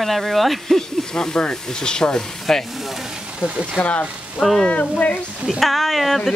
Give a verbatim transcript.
everyone. It's not burnt, it's just charred. Hey. It's gonna have. Oh, where's the eye of the